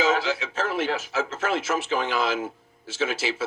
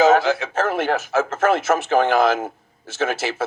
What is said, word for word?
So uh, apparently, yes. uh, apparently Trump's going on, is going to tape